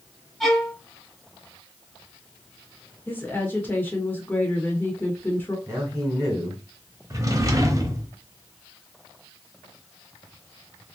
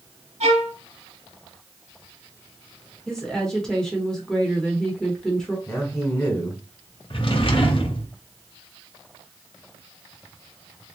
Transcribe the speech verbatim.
His agitation was greater than he could control. Now he knew